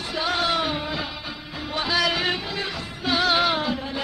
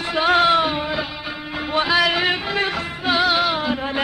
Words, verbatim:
خسارة وألف خسارة.